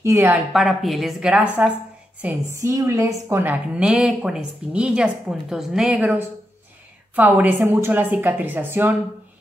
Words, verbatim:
Ideal para pieles grasas, sensibles, con acné, con espinillas, puntos negros. Favorece mucho la cicatrización